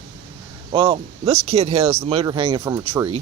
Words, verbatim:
Well, this kid has the motor hanging from a tree.